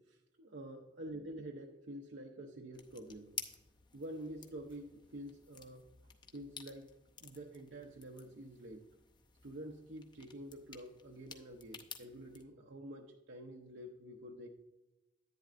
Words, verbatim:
Uh, a little headache feels like a serious problem. One missed topic feels uh, feels like the entire syllabus is late. Students keep checking the clock again and again, calculating how much time is left before the